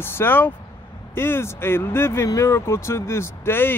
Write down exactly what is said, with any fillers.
itself is a living miracle to this day.